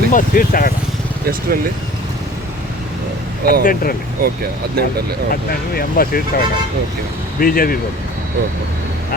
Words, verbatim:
ತುಂಬ ತೀರ್ಥಹರಣ ಎಷ್ಟರಲ್ಲಿ? ಹದಿನೆಂಟರಲ್ಲಿ. ಓಕೆ, ಹದಿನೆಂಟರಲ್ಲಿ ಹದಿನೆಂಟರಲ್ಲಿ ಎಂಬ ತೀರ್ಥಹರಣ. Okay, B J P road. Okay.